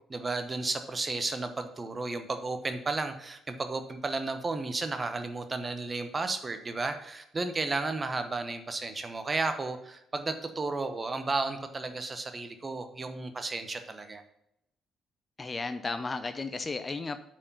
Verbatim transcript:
'Di ba, dun sa proseso na pagturo yung pag-open pa lang yung pag-open pa lang ng phone minsan nakakalimutan na nila yung password, 'di ba? Dun kailangan mahaba na yung pasensya mo. Kaya ako 'pag nagtuturo ako ang baon ko talaga sa sarili ko yung pasensya talaga. Ayan, tama ka diyan kasi ayun nga